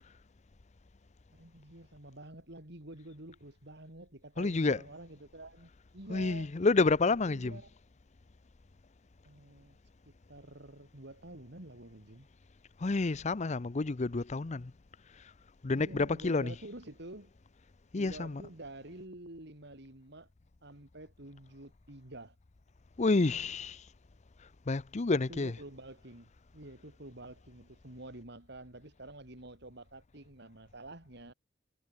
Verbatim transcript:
Anjir, sama banget lagi. Gue juga dulu kurus banget. Oh, lu Dikatain juga? orang-orang gitu kan. Iya, Wih, lu udah berapa lama nge-gym? iya. Hmm, sekitar dua tahunan lah gue nge-gym. Wih, sama-sama. Gue juga dua tahunan. Udah naik Iya, berapa gue kilo nih? udah kurus itu. Iya, Gua sama. tuh dari lima puluh lima sampai tujuh puluh tiga. Wih, banyak juga Itu gue naiknya. full bulking. Iya, itu full bulking itu semua dimakan. Tapi sekarang lagi mau coba cutting. Nah, masalahnya